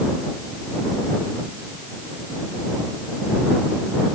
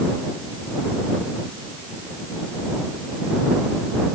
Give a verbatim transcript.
(no speech)